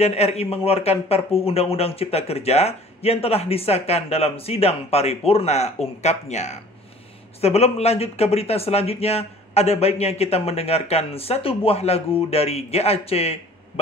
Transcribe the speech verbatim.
dan R I mengeluarkan Perpu Undang-Undang Cipta Kerja yang telah disahkan dalam sidang paripurna, ungkapnya. Sebelum lanjut ke berita selanjutnya, ada baiknya kita mendengarkan satu buah lagu dari G A C